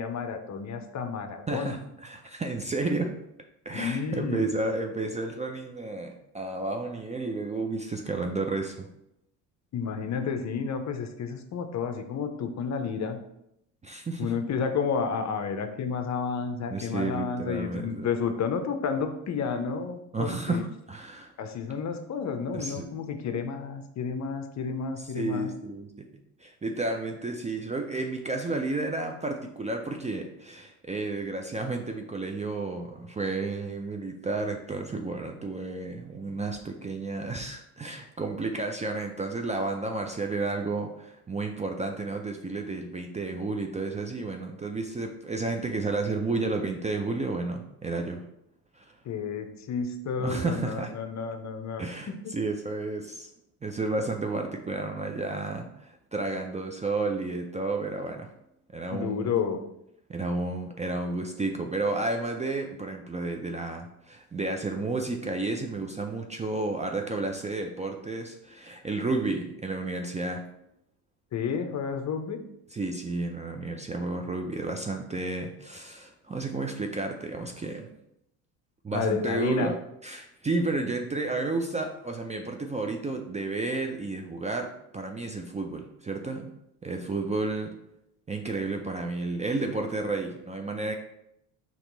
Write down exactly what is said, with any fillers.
maratoné hasta maratón. ¿En serio? Mm. Empezó, empezó el running a, a bajo nivel y luego viste escalando el resto. Imagínate, sí, no, pues es que eso es como todo, así como tú con la lira, uno empieza como a, a ver a qué más avanza, qué más Sí, avanza, y literalmente. resulta uno tocando piano, porque así son las cosas, ¿no? Uno Sí, como que quiere más, quiere más, quiere más, quiere sí, más. sí, sí. Literalmente sí. Solo- En mi caso la lira era particular porque eh, desgraciadamente mi colegio fue militar, entonces bueno, tuve unas pequeñas complicaciones. Entonces la banda marcial era algo muy importante en los desfiles del veinte de julio y todo eso así. Bueno, entonces viste esa gente que sale a hacer bulla los veinte de julio, bueno, era yo. Qué chistoso, no, no, no, no, no. Sí, eso es, eso es bastante particular, uno allá tragando sol y de todo, pero bueno, era un, Duro. era un, era un gustico. Pero además de, por ejemplo, de, de la, de hacer música y eso, me gusta mucho, ahora que hablaste de deportes, el rugby en la universidad. ¿Sí? ¿Juegas rugby? Sí, sí, en la universidad juego rugby, es bastante, no sé cómo explicarte, digamos que bastante Adrenalina. duro. Sí, pero yo entré, a mí me gusta, o sea, mi deporte favorito de ver y de jugar para mí es el fútbol, ¿cierto? El fútbol es increíble para mí, el, el deporte rey, no hay manera.